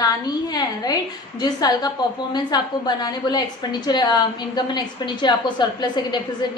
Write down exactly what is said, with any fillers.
बनानी है, राइट। जिस साल का परफॉर्मेंस आपको बनाने बोला, एक्सपेंडिचर इनकम एंड एक्सपेंडिचर आपको सरप्लस है कि डेफिसिट